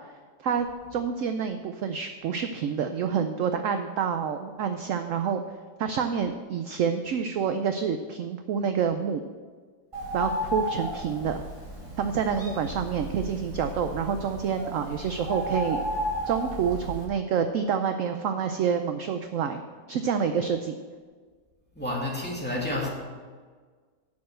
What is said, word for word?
它中间那一部分是不是平的？有很多的暗道、暗箱，然后它上面以前据说应该是平铺那个木，然后铺成平的。他们在那个木板上面可以进行角斗，然后中间啊，有些时候可以中途从那个地道那边放那些猛兽出来，是这样的一个设计。哇，那听起来这样